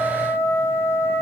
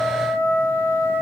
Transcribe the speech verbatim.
(no speech)